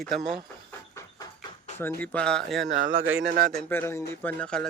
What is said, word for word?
Kita mo. So hindi pa, ayan, nalagay na natin pero hindi pa nakalagay.